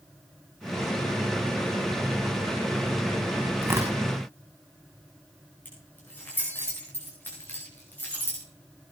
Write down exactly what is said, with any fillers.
(no speech)